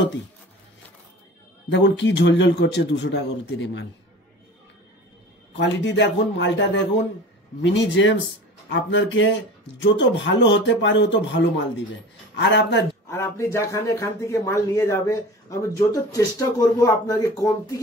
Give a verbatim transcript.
দেখুন কি ঝোলঝোল করছে দুশো টাকা গরতির মাল। কোয়ালিটি দেখুন, মালটা দেখুন, মিনি জেমস আপনাকে যত ভালো হতে পারে তত ভালো মাল দিবে। আর আপনার আর আপনি যেখানে এখান থেকে মাল নিয়ে যাবে আমি যত চেষ্টা করব আপনাকে কম থেকে